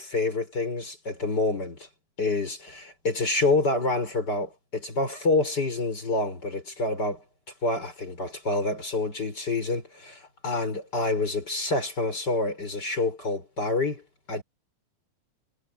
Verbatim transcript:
favorite things at the moment is it's a show that ran for about it's about four seasons long, but it's got about twelve, I think about twelve episodes each season, and I was obsessed when I saw it. Is a show called Barry. I